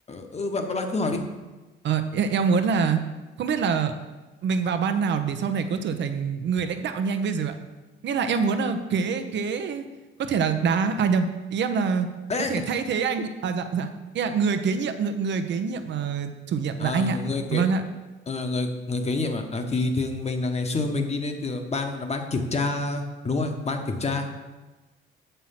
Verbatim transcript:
Ờ, ừ, bạn bạn cứ hỏi đi. Ờ, em, em muốn là không biết là mình vào ban nào để sau này có trở thành người lãnh đạo như anh bây giờ ạ? Nghĩa là em muốn là kế kế có thể là đá à nhầm, ý em là có thể Ê, thay thế anh à dạ dạ nghĩa là người kế nhiệm người, người kế nhiệm ờ, chủ nhiệm là anh à, ạ. người Vâng kế ạ. ờ, người người kế nhiệm à? À, thì, thì mình là ngày xưa mình đi lên từ ban là ban kiểm tra, đúng rồi, ban kiểm tra.